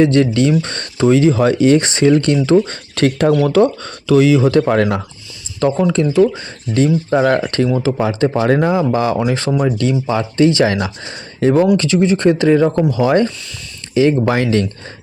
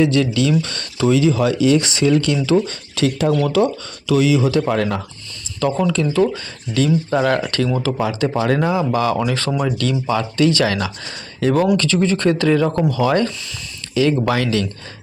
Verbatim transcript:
যে ডিম তৈরি হয় এগ সেল কিন্তু ঠিকঠাক মতো তৈরি হতে পারে না, তখন কিন্তু ডিম তারা ঠিকমতো পারতে পারে না বা অনেক সময় ডিম পারতেই চায় না। এবং কিছু কিছু ক্ষেত্রে এরকম হয় এগ বাইন্ডিং,